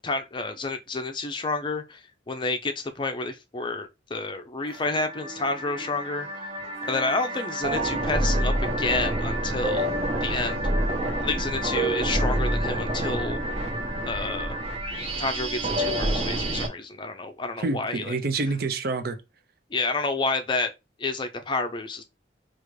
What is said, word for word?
Tan uh, Zen Zenitsu's stronger. When they get to the point where they where the refight happens, Tanjiro's stronger. And then I don't think Zenitsu passes him up again until the end. I think Zenitsu is stronger than him until uh, Tanjiro gets a tumor in his face for some reason. I don't know. I don't know why. He, like, he gets he gets stronger. Yeah, I don't know why that is like the power boost.